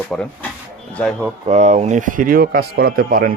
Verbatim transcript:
করেন। যাই হোক, উনি ফ্রিও কাজ করাতে পারেন